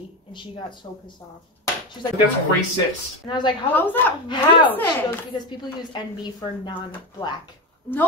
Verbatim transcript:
and she got so pissed off. She's like, that's racist. And I was like, how, how is that racist? How? She goes, because people use N B for non-black. No.